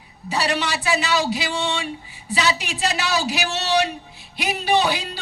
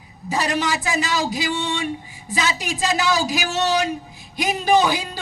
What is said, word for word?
धर्माचं नाव घेऊन, जातीचं नाव घेऊन हिंदू हिंदू